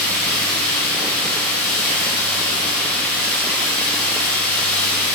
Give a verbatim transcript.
(no speech)